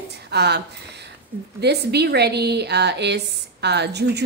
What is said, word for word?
Uh, this Be Ready uh, is uh, Juju